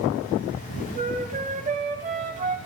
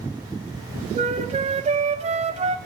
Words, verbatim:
(no speech)